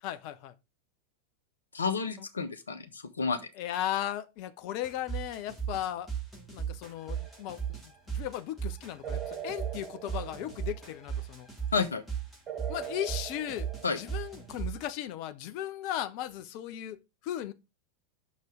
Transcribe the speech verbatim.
はいはいはい。たどり着くんですかね、そこまで。いやー、いやこれがね、やっぱなんかそのまあやっぱり仏教好きなのかね、縁っていう言葉がよくできてるなと。そのはいはい。まあ一種、はい、自分これ難しいのは自分がまずそういう風